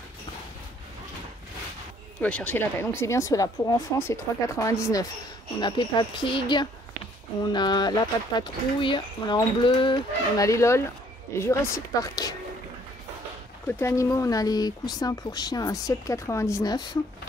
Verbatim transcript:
Je vais chercher la taille. Donc c'est bien cela. Pour enfants, c'est trois quatre-vingt-dix-neuf. On a Peppa Pig, on a la Patte Patrouille, on a en bleu, on a les LOL et Jurassic Park. Côté animaux, on a les coussins pour chiens à sept quatre-vingt-dix-neuf.